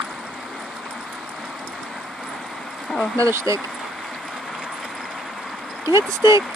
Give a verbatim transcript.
Oh, another stick. Get the stick!